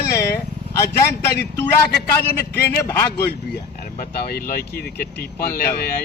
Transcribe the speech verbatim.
आ जान तनी तुड़ा के काज ने केने भाग गइल बिया। अरे बताओ ई लड़की के टिपन लेवे